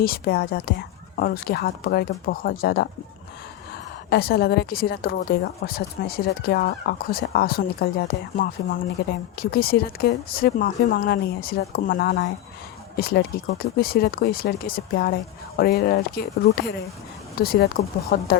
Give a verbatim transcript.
नीच पे आ जाते हैं और उसके हाथ पकड़ के बहुत ज़्यादा ऐसा लग रहा है कि सीरत रो देगा। और सच में सीरत के आँखों से आंसू निकल जाते हैं माफ़ी मांगने के टाइम, क्योंकि सीरत के सिर्फ माफ़ी मांगना नहीं है, सीरत को मनाना है इस लड़की को, क्योंकि सीरत को इस लड़के से प्यार है और ये लड़की रूठे रहे तो सीरत को बहुत दर्द